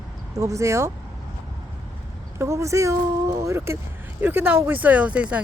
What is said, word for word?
이거 보세요. 이거 보세요. 이렇게 이렇게 나오고 있어요, 세상에.